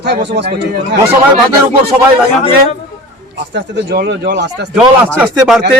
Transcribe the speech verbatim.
কোথায় বসবাস করছেন? বসবাস বাঁধের উপর সবাই লাইন দিয়ে আস্তে আস্তে তো জল জল আস্তে আস্তে জল আস্তে আস্তে বাড়তে